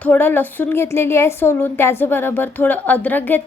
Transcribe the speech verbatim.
थोडं लसूण घेतलेली आहे सोलून, त्याचबरोबर थोडं अद्रक घेत